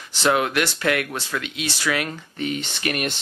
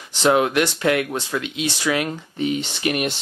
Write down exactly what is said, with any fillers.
So this peg was for the E string, the skinniest